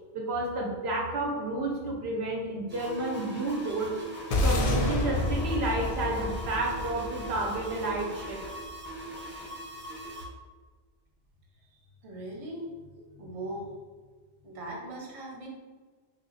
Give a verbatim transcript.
because the blackout rules to prevent German U-boats from using the city lights as a backdrop to target Allied ships. Really? Whoa, that must have been